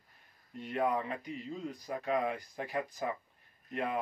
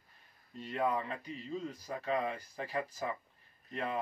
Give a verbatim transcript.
ya ngati yul saka sakhatsak ya